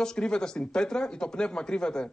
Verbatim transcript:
κρύβεται στην πέτρα ή το πνεύμα κρύβεται